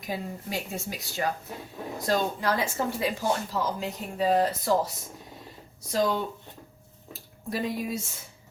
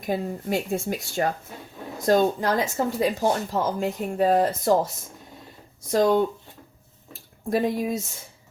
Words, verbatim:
can make this mixture. So now let's come to the important part of making the sauce. So I'm going to use